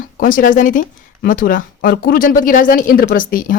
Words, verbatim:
कौन सी राजधानी थी? मथुरा। और कुरु जनपद की राजधानी इंद्रप्रस्थ थी।